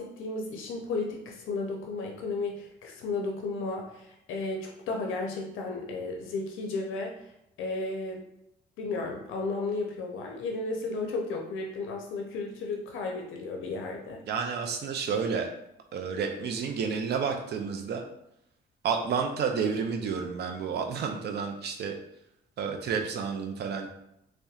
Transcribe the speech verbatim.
bahsettiğimiz işin politik kısmına dokunma, ekonomi kısmına dokunma e, çok daha gerçekten e, zekice ve e, bilmiyorum anlamlı yapıyorlar. Yeni nesilde o çok yok. Rap'in aslında kültürü kaybediliyor bir yerde. Yani aslında şöyle, e, rap müziğin geneline baktığımızda Atlanta devrimi diyorum ben, bu Atlanta'dan işte e, trap sound'un falan